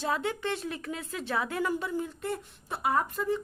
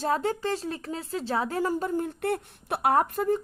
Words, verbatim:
ज़्यादा पेज लिखने से ज़्यादा नंबर मिलते हैं। तो आप सभी